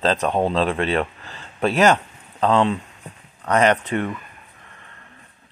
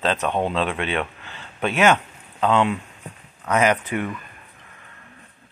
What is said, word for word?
that's a whole nother video. But yeah, um, I have to